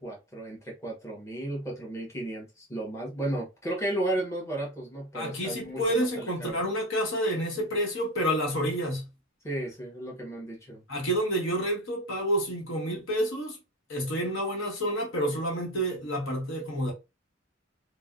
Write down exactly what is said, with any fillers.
Cuatro, entre cuatro mil, cuatro mil quinientos. Lo más, bueno, creo que hay lugares más baratos, ¿no? Pero Aquí sí puedes encontrar una casa de- en ese precio, pero a las orillas. Sí, sí, es lo que me han dicho. Aquí donde yo rento, pago cinco mil pesos. Estoy en una buena zona, pero solamente la parte de como